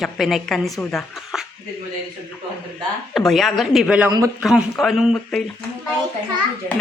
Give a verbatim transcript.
Tsak pinaikan ni Suda. Hindi mo na yun sa two hundred ah? Bayagan, di ba lang mo't kung anong mo't tayo.